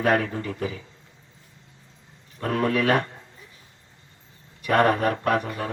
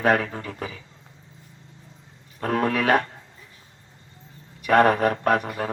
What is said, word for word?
दाढी दुडी करे, पण मुलीला चार हजार पाच हजार